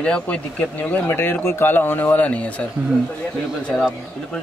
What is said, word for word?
कोई दिक्कत नहीं होगी, मटेरियल कोई काला होने वाला नहीं है सर। बिल्कुल सर, आप बिल्कुल